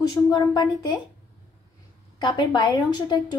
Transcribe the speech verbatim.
কুসুম গরম পানিতে কাপের বাইরের অংশটা একটু